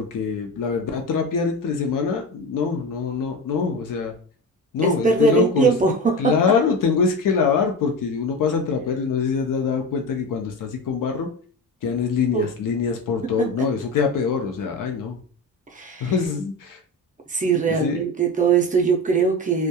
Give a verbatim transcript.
Porque la verdad, terapia entre semana, no, no, no, no, o sea, Es no, es de perder el locos. tiempo. Claro, tengo es que lavar, porque uno pasa a trapear y no sé si te has dado cuenta que cuando está así con barro, quedan es líneas, líneas por todo. No, eso queda peor, o sea, ay, no. Sí, Sí, realmente todo esto yo creo que